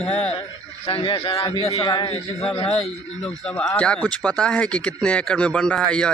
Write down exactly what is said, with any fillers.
है, संजय सराबी सब है, इन लोग सब। क्या कुछ पता है कि कितने एकड़ में बन रहा है यह